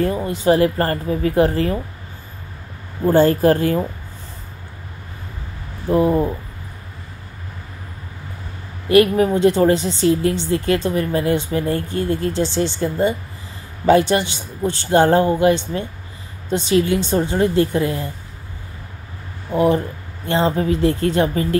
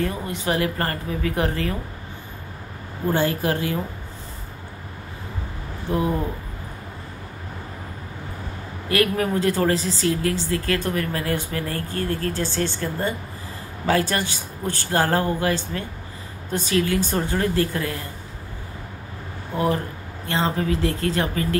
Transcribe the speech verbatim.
हूँ इस वाले प्लांट में भी कर रही हूँ, गुड़ाई कर रही हूँ। तो एक में मुझे थोड़े से सीडलिंग्स दिखे तो फिर मैंने उसमें नहीं की। देखिए जैसे इसके अंदर बाई चांस कुछ डाला होगा इसमें तो सीडलिंग्स थोड़े थोड़े दिख रहे हैं। और यहाँ पे भी देखिए जब भिंडी